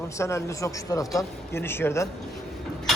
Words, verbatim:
Sen elini sok şu taraftan, geniş yerden.